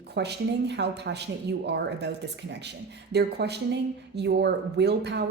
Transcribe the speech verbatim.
questioning how passionate you are about this connection. They're questioning your willpower